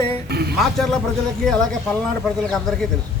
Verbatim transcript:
మాచర్ల ప్రజలకి అలాగే పల్నాడు ప్రజలకి అందరికీ తెలుసు.